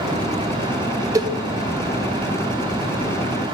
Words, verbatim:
(no speech)